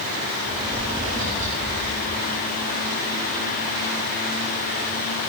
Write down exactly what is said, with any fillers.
(no speech)